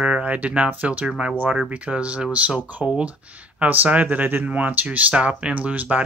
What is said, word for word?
I did not filter my water because it was so cold outside that I didn't want to stop and lose body